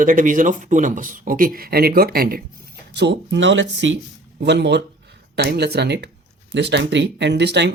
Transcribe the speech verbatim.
the division of two numbers. Okay, and it got ended. So now let's see one more time. Let's run it. This time three, and this time